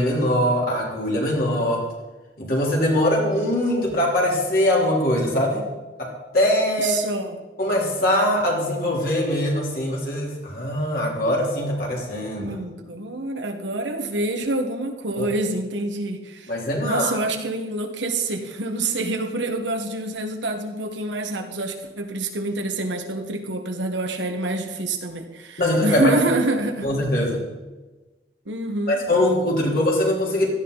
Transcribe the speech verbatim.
menor, a agulha é menor. Então você demora muito para aparecer alguma coisa, sabe? Até Sim. começar a desenvolver mesmo assim, você. Ah, agora sim tá aparecendo. Agora, agora eu vejo alguma coisa, entendi. Mas é Nossa, eu massa. acho que eu ia enlouquecer. Eu não sei, eu, eu gosto de os resultados um pouquinho mais rápidos. Acho que foi por isso que eu me interessei mais pelo tricô, apesar de eu achar ele mais difícil também. Mas é mais difícil, com certeza. Mas Uhum. com o tricô você vai conseguir